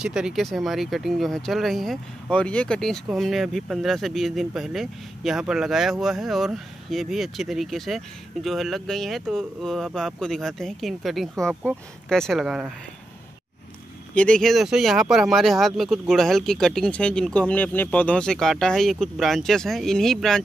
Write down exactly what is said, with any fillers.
अच्छी तरीके से हमारी कटिंग जो है चल रही है। और ये कटिंग्स को हमने अभी पंद्रह से बीस दिन पहले यहाँ पर लगाया हुआ है और ये भी अच्छी तरीके से जो है लग गई हैं। तो अब आपको दिखाते हैं कि इन कटिंग्स को आपको कैसे लगाना है। ये देखिए दोस्तों, यहाँ पर हमारे हाथ में कुछ गुड़हल की कटिंग्स हैं जिनको हमने अपने पौधों से काटा है। ये कुछ ब्रांचेस हैं, इन्हीं ब्रांच